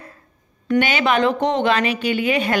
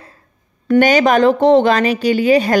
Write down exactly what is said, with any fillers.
नए बालों को उगाने के लिए हेल्प